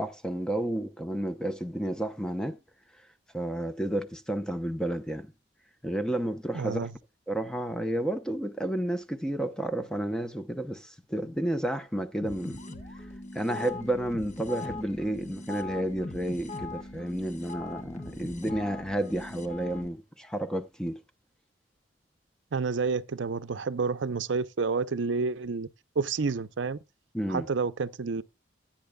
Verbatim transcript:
أحسن جو، وكمان ما بيبقاش الدنيا زحمة هناك، فتقدر تستمتع بالبلد يعني. غير لما بتروحها اه. زحمة بصراحة، هي برضه بتقابل ناس كتيرة وبتعرف على ناس وكده، بس بتبقى الدنيا زحمة كده من... أنا أحب أنا من طبعي أحب الإيه المكان الهادي الرايق كده، فاهمني؟ اللي أنا الدنيا هادية حواليا، مش حركة كتير. انا زيك كده برضو احب اروح المصايف في اوقات اللي الاوف سيزون، فاهم؟ مم. حتى لو كانت